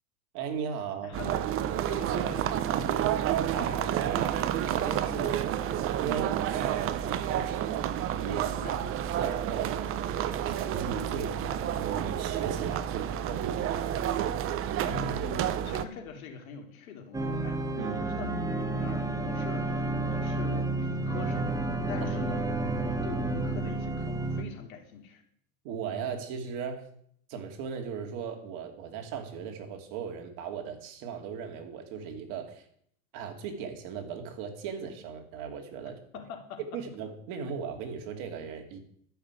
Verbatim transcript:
哎，你好。其实这个是一个很有趣的东西。哎，我知道你是研究二，我是我是理科生，但是呢，我对文科的一些科目非常感兴趣。我呀，其实怎么说呢？就是说我我在上学的时候，所有人把我的期望都认为我就是一个啊最典型的文科尖子生。哎，我觉得为为什么为什么我要跟你说这个人？